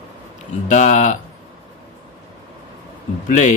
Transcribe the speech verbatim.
The blade